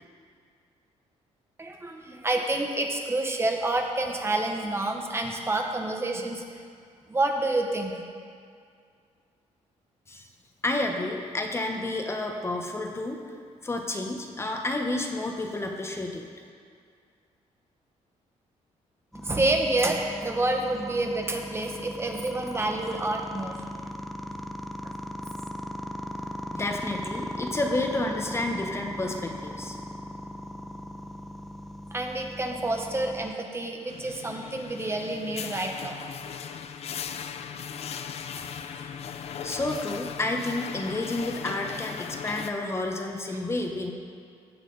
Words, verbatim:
I think it's crucial. Art can challenge norms and spark conversations. What do you think? I agree, I can be a powerful tool for change. Uh, I wish more people appreciate it. Same here, the world would be a better place if everyone valued art more. Definitely, it's a way to understand different perspectives. And it can foster empathy, which is something we really need right now. So true, I think engaging with art can expand our horizons in way we